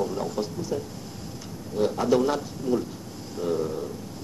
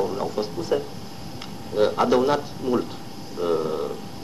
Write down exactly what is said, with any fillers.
au fost puse, a dăunat mult